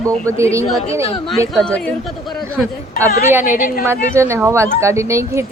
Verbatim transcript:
બહુ બધી રીંગ હતી ને બેક જ હતી. આ પ્રિયાને રીંગમાંથી છે ને હવા જ કાઢી નાખી.